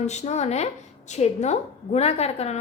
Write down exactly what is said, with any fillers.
અંશનો અને છેદનો ગુણાકાર કરવાનો